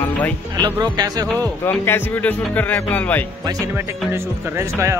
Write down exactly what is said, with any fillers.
कुणाल भाई। Hello bro, कैसे हो? तो हम कैसी वीडियो शूट कर रहे हैं कुणाल भाई? भाई सिनेमैटिक वीडियो शूट कर रहे हैं जिसका